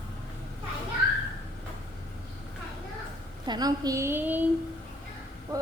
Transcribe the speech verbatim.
ถ่ายน้องพิง